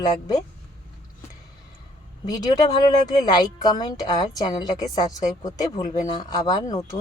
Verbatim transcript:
লাগবে। ভিডিওটা ভালো লাগলে লাইক, কমেন্ট আর চ্যানেলটাকে সাবস্ক্রাইব করতে ভুলবে না। আবার নতুন